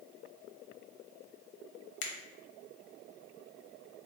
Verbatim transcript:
(no speech)